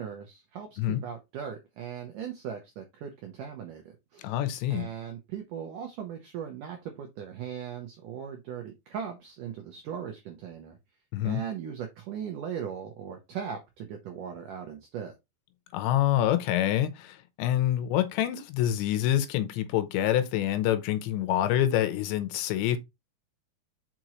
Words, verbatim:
Nurse helps Hmm. keep out dirt and insects that could contaminate it. I see. And people also make sure not to put their hands or dirty cups into the storage container Hmm. and use a clean ladle or tap to get the water out instead. Oh, okay. And what kinds of diseases can people get if they end up drinking water that isn't safe?